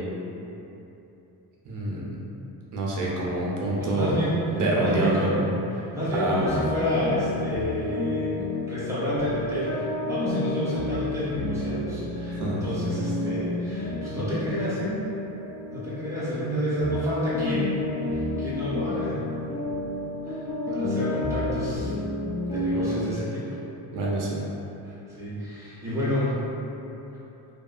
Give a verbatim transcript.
Mm, no sé, como un Más punto bien, de más bien, reunión más bien para... como si fuera este restaurante de hotel. Vamos y nos vemos en tal hotel y negociamos. Entonces, este, pues no te creas, ¿eh? No te creas, en una de esas no falta quien, quien no lo haga para hacer contactos de negocios de ese tipo. Bueno, sí. Sí. Y bueno,